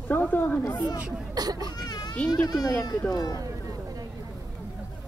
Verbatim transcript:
創造花火新緑の躍動